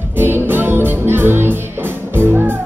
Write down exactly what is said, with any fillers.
Ain't no denying.